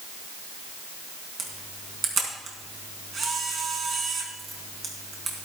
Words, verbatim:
(no speech)